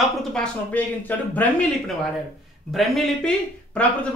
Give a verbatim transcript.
ప్రాకృత భాషను ఉపయోగించాడు, బ్రహ్మీ లిపిని వాడాడు. బ్రహ్మీ లిపి, ప్రాకృత